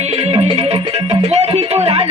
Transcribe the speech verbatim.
(no speech)